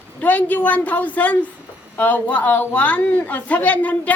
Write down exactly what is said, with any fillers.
twenty-one thousand uh, one uh, seven hundred